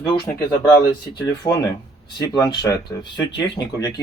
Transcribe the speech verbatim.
ес бе ушники забрали всі телефони, всі планшети, всю техніку, в якій